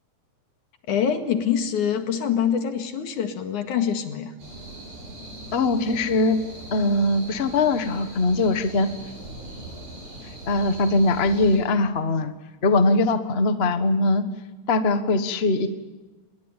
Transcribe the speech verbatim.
哎，你平时不上班，在家里休息的时候都在干些什么呀？然后我平时嗯、呃不上班的时候，可能就有时间呃发展点儿业余爱好了。如果能约到朋友的话，我们大概会去一